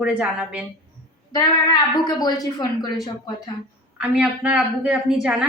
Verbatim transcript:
করে জানাবেন। দাঁড়াও আমি আব্বুকে বলছি ফোন করে সব কথা। আমি আপনার আব্বুকে আপনি জানান।